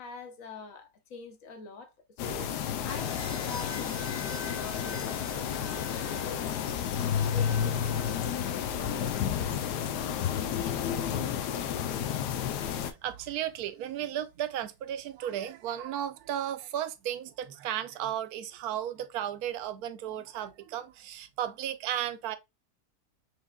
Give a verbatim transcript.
has uh, changed a lot. So I Absolutely. When we look the transportation today, one of the first things that stands out is how the crowded urban roads have become public and private